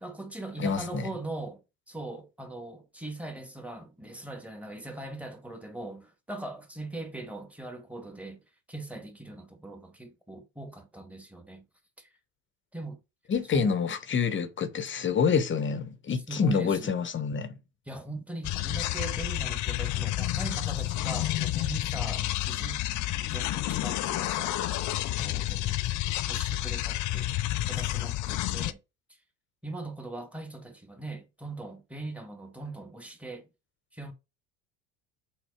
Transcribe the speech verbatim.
だからこっちのあり田舎の方ますね。の、そう、あの、小さいレストラン、レストランじゃない、なんか居酒屋みたいなところでも、なんか普通にペイペイの キューアール コードで決済できるようなところが結構多かったんですよね。でも、ペイペイのそう、普及力ってすごいですよね。一す気にごいです。上り詰めましたもんね。いや、本当にこれだけ便利なのって、やっぱりその若い方たちがその便利さ気づ読み取ったっていうのがすごく大きなことで、押してくれたっていう形になってるので、今のこの若い人たちがね、どんどん便利なものをどんどん押して、広